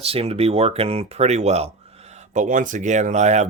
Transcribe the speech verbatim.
seem to be working pretty well. But once again, and I have